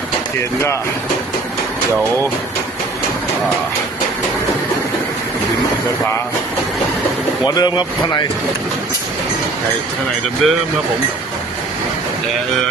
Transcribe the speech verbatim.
เคนก็เดี๋ยวลิ้นไฟฟ้าหัวเดิมครับข้างในข้างในเดิมๆครับผมแอร์เออ